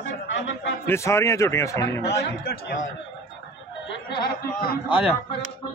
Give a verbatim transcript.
नहीं सारियां झोटियां सोहणियां। आ जा